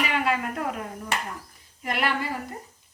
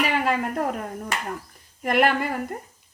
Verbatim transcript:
வெங்காயம் வந்து ஒரு நூறு கிராம். இது எல்லாமே வந்து